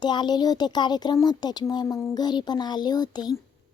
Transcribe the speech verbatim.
ते आलेले होते, कार्यक्रम होते, त्याच्यामुळे मग घरी पण आले होते.